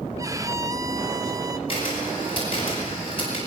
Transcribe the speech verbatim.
(no speech)